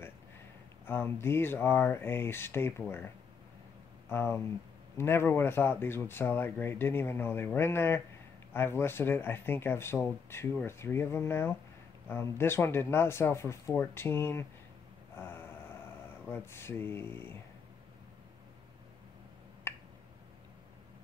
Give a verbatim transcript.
Um, these are a stapler. Um, never would have thought these would sell that great. Didn't even know they were in there. I've listed it. I think I've sold two or three of them now. Um, this one did not sell for fourteen. Uh, let's see.